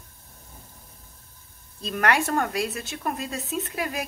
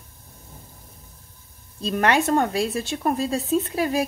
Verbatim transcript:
E mais uma vez eu te convido a se inscrever